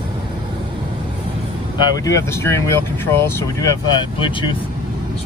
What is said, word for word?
Uh, we do have the steering wheel controls, so we do have uh, Bluetooth